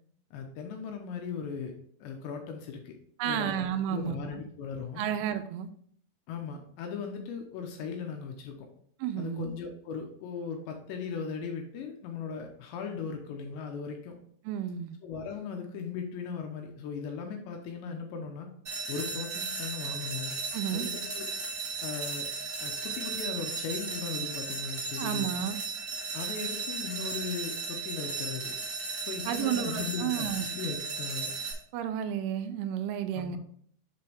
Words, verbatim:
அ தென்னை மரம் மாரி ஒரு அ குரோட்டன்ஸ் இருக்கு. ஆ, ஒரு ஆறு அடிக்கோ, ஆமாமா. ஆறு அடிக்கு வளரும். அழகா இருக்கும். ஆமா. அது வந்துட்டு ஒரு சைடுல நாங்க வச்சிருக்கோம். அது ம்ஹ்ம். கொஞ்சம் ஒரு ஒரு பத்து அடி, இருவது அடி விட்டு நம்மளோட ஹால் டோர் இருக்கும் இல்லைங்களா? அது வரைக்கும். ம். ஸோ வரவங்க அதுக்கு இன் பிட்வீனா வர மாரி. ஸோ இதெல்லாமே பார்த்தீங்கன்னா என்ன பண்ணோம்னா, ஒரு குரோட்டன்ஸ் தாங்க வாங்குனோம். ம்ஹ்ம். அதுக்கடுத்து ஆ அ குட்டி குட்டியா அதோட சைல்டுலாம் இருக்கும் பார்த்தீங்களா? அந்த செடியில. ஆமா. அத எடுத்து இன்னொரு தொட்டியில வச்சுறது. ஸோ இப்படி அது பண்ணா ஒண்ணு கூட ரெண்டு ஆ. செடி எக்ஸ்ட்ராவே பரவாயில்லையே! நல்ல ஐடியாங்க. ஆமா.